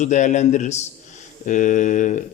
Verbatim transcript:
değerlendiririz. Ee,